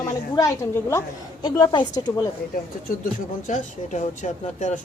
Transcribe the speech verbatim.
মানে গুঁড়া আইটেম যেগুলো, এগুলোর প্রাইসটা একটু বলে। এটা হচ্ছে চোদ্দোশো পঞ্চাশ, এটা হচ্ছে আপনার তেরোশো